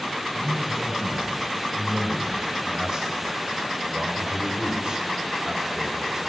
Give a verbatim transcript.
Kemudian as long as it is after